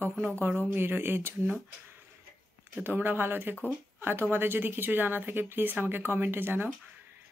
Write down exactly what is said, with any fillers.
কখনো গরম, এর এর জন্য। তো তোমরা ভালো থেকো, আর তোমাদের যদি কিছু জানা থাকে প্লিজ আমাকে কমেন্টে জানাও।